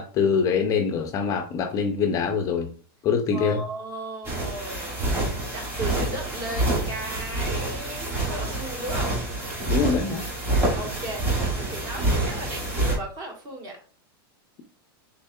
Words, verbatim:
từ cái nền của sa mạc đặt lên viên đá vừa rồi, có được tính thế không? Ồ, đặt từ dưới đất lên cái đúng rồi đấy. Ok, thì nó rất là đẹp và có là phương nhỉ?